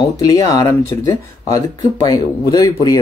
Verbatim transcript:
மவுத்லயே ஆரம்பிச்சிருது. அதுக்கு உதவி புரிய